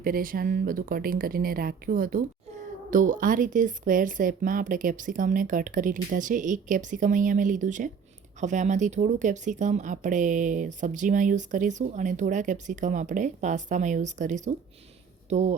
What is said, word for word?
Preparation બધું cutting કરીને રાખ્યું હતું. તો આ રીતે સ્ક્વેર શેપમાં આપણે કેપ્સિકમને કટ કરી લીધા છે. એક કેપ્સિકમ અહીંયા મેં લીધું છે. હવે આમાંથી થોડું કેપ્સિકમ આપણે સબ્જીમાં યુઝ કરીશું અને થોડા કેપ્સિકમ આપણે પાસ્તામાં યુઝ કરીશું. તો